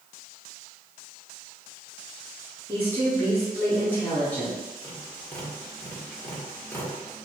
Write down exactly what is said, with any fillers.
He's too beastly intelligent.